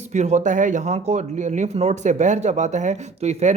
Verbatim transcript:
sphere होता है, यहाँ को लिम्फ नोड से बाहर जब आता है तो ये